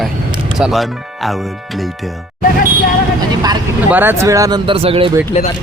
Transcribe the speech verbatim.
One hour later. बऱ्याच वेळानंतर सगळे भेटलेत आणि